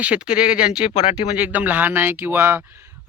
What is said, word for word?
शेतकरी ज्यांचे पराठी म्हणजे एकदम लहान आहे किंवा